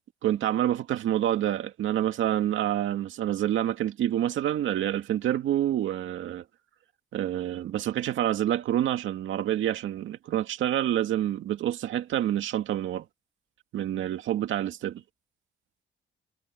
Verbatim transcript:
كنت عمال بفكر في الموضوع ده ان انا مثلا آه، انزل لها مكنه ايفو مثلا اللي هي ألفين تربو و... آه، بس ما كانش ينفع انزل لها كورونا عشان العربيه دي، عشان الكورونا تشتغل لازم بتقص حته من الشنطه من ورا، من الحوض بتاع الاستبن.